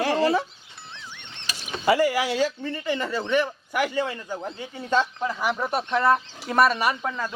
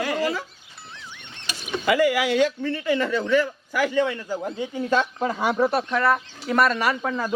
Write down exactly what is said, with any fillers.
અલે એક મિનિટ ન રહેવું રે સાઈડ લેવાય ન જાવ વેચી ની થા પણ સાંભળો તો ખરા કે મારા નાનપણના